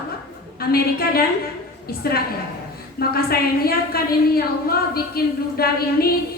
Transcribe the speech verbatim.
Amerika dan Israel. Maka saya niatkan ini ya Allah, bikin rudal ini